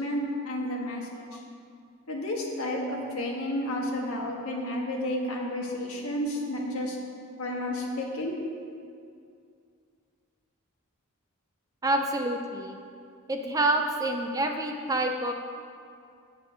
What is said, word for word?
and the message. So this type of training also help in everyday conversations, not just formal speaking. Absolutely. It helps in every type of